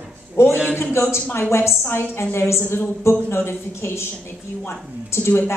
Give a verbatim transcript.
Or yeah. you can go to my website and there is a little book notification if you want to do it that way.